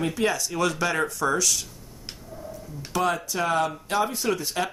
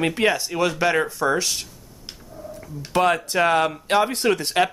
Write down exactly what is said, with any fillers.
I mean, yes, it was better at first, but um, obviously with this episode,